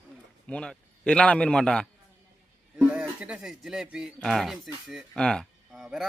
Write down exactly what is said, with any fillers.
மூணா இதெல்லாம் மீன் மாட்டோம். சின்ன சைஸ் ஜிலேபி, மீடியம் சைஸ்,